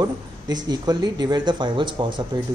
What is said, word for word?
this equally divide the five volts power supply to